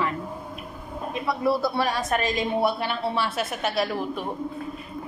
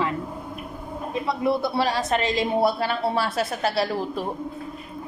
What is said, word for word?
Ipagluto mo na ang sarili mo, huwag ka nang umasa sa tagaluto.